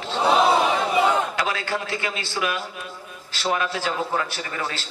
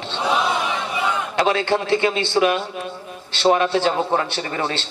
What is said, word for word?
এবার এখান থেকে আমি সূরা শুআরাতে যাব, কোরআন শরীফের উনিশ